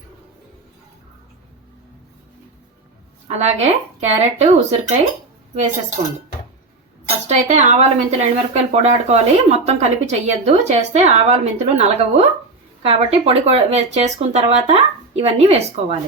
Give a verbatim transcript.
అలాగే క్యారెట్ ఉసిరికాయ వేసేసుకోండి. ఫస్ట్ అయితే ఆవాల మెంతులు ఎండుమిరపకాయలు పొడి ఆడుకోవాలి. మొత్తం కలిపి చెయ్యొద్దు, చేస్తే ఆవాల మెంతులు నలగవు. కాబట్టి పొడి చేసుకున్న తర్వాత ఇవన్నీ వేసుకోవాలి.